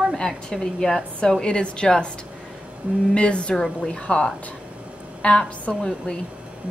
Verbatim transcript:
activity yet, so it is just miserably hot. Absolutely